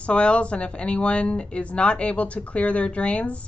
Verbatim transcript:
soils, and if anyone is not able to clear their drains,